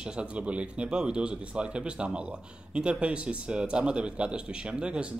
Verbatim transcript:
შესაძლებელი იქნება ვიდეოზე დისლაიქების დამალვა. ინტერფეისის წარმატებით გატესტვის შემდეგ ეს